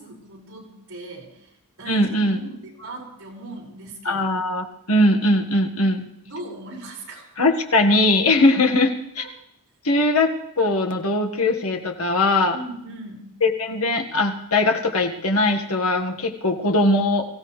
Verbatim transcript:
すことって、なんうんうでしょう、ん。ではって思うんですけど、ああ、うんうんうんうん。どう思いますか？確かに中学校の同級生とかは、うんうん。で、全然、あ、大学とか行ってない人は、もう結構子供